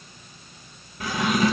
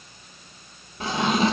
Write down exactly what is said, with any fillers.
(no speech)